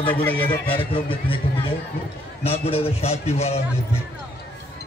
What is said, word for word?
కూడా ఏదో కార్యక్రమం పెట్టినట్టుంది నాకు కూడా ఏదో షాక్ ఇవ్వాలని చెప్పి